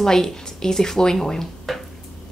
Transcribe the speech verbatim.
light, easy flowing oil.